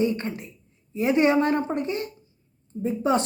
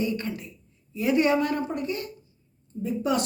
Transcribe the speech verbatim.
వేయకండి. ఏది ఏమైనప్పటికీ బిగ్ బాస్